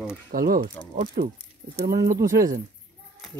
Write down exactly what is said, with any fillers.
কালবস অট্টু তার মানে নতুন ছেড়েছেন